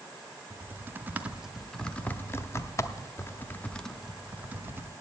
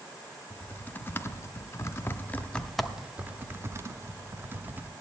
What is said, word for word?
(no speech)